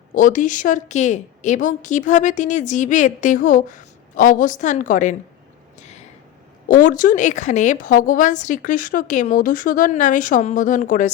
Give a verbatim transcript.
অধীশ্বর কে এবং কিভাবে তিনি জীবের দেহ অবস্থান করেন। অর্জুন এখানে ভগবান শ্রীকৃষ্ণকে মধুসূদন নামে সম্বোধন করেছে।